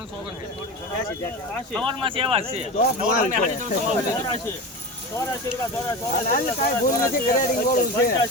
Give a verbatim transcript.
સવારમાં સેવા છે